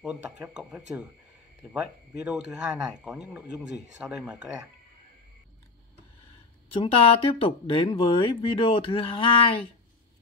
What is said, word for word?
ôn tập phép cộng phép trừ. Thì vậy video thứ hai này có những nội dung gì? Sau đây mời các em. Chúng ta tiếp tục đến với video thứ hai